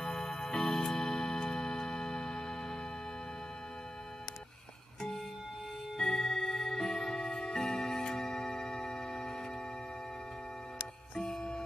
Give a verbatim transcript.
(no speech)